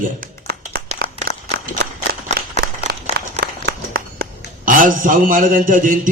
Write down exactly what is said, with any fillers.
आज शाहू महाराजांच्या जयंती